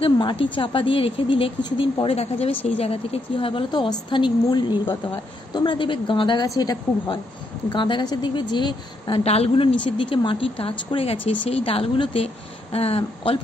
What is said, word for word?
माटी चापा दिए रेखे दिले কিছুদিন পরে দেখা যাবে সেই জায়গা থেকে কি হয় বলো তো অস্থানিক মূল নির্গত হয়। তোমরা দেখবে গাঁদা গাছে এটা খুব হয়। গাঁদা গাছে দেখবে যে ডালগুলো নিচের দিকে মাটি টাচ করে গেছে সেই ডালগুলোতে অল্প